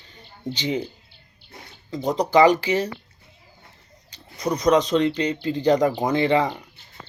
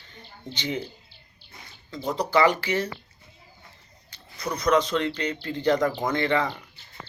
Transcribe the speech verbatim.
যে গতকালকে ফুরফুরা শরীফে পীরজাদা গণেরা